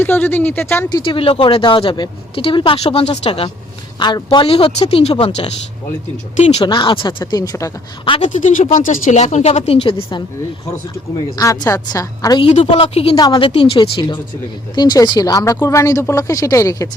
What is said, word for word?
কেউ যদি নিতে চান টি টেবিলও করে দেওয়া যাবে। টি টেবিল পাঁচশো পঞ্চাশ টাকা আর পলি হচ্ছে তিনশো পঞ্চাশ। পলি তিনশো তিনশো না? আচ্ছা আচ্ছা তিনশো টাকা। আগে তো তিনশো পঞ্চাশ ছিল, এখন কি আবার তিনশো দিচ্ছেন? খরচ একটু কমে গেছে। আচ্ছা আচ্ছা। আর ঈদ উপলক্ষে কিন্তু আমাদের তিনশোই ছিল, তিনশোই ছিল। আমরা কুরবানি ঈদ উপলক্ষে সেটাই রেখেছি।